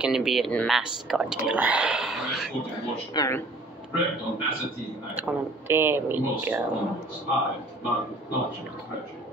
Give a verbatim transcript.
gonna be a mascot. mm. Hold on, there we go.